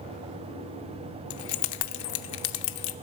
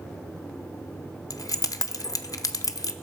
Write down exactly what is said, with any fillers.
(no speech)